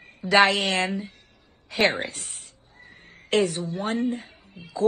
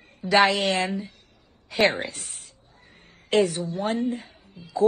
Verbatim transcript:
Diane Harris is one